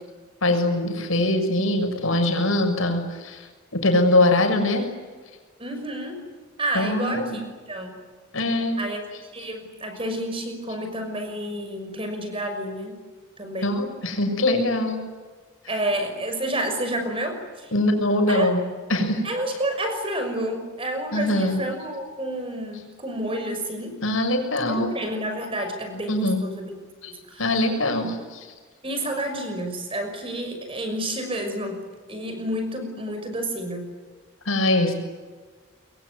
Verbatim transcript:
faz um buffetzinho, uma janta, dependendo do horário, né? Uhum. Ah, igual aqui, Então, então. Aí é, a gente, aqui a gente come também creme de galinha, também. então, que legal. É, você já, você já comeu? Não, não. Eu acho que é, é frango. É uma coisa de frango Aham. com, com molho, assim. Ah, É um legal. creme, na verdade. É bem gostoso, é Uhum. bem gostoso. Ah, legal. E salgadinhos. É o que enche mesmo. E muito, muito docinho. Ah, isso.